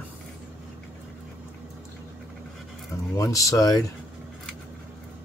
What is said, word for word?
on one side